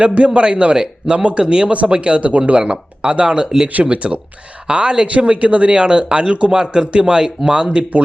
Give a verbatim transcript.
ലഭ്യം പറയുന്നവരെ നമുക്ക് നിയമസഭയ്ക്കകത്ത് കൊണ്ടുവരണം. അതാണ് ലക്ഷ്യം വെച്ചതും. ആ ലക്ഷ്യം വയ്ക്കുന്നതിനെയാണ് അനിൽകുമാർ കൃത്യമായി മാന്തിപ്പൊളി